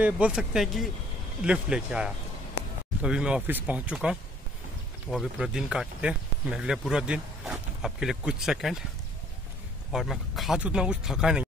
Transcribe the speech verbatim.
बोल सकते हैं कि लिफ्ट लेके आया। तो अभी मैं ऑफिस पहुंच चुका हूँ। तो अभी पूरा दिन काटते हैं, मेरे लिए पूरा दिन, आपके लिए कुछ सेकंड। और मैं खास उतना कुछ थका नहीं।